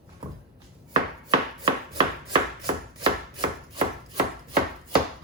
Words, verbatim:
(no speech)